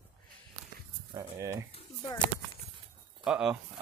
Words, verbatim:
Hey. Bird. Uh-oh.